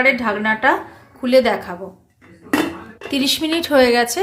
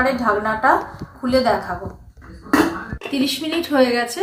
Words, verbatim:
ঢাকনাটা খুলে দেখাবো। তিরিশ মিনিট হয়ে গেছে।